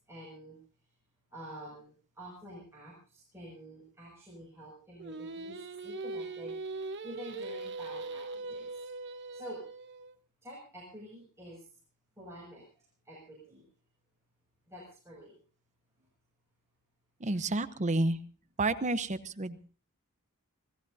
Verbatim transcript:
and um, offline apps can actually help communities stay connected even during power outages. So, tech equity is climate equity. That's for me. Exactly. Partnerships with